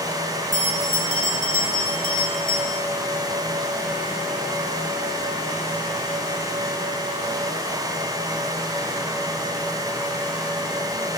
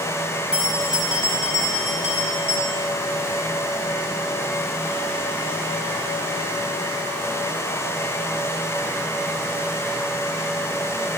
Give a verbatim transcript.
(no speech)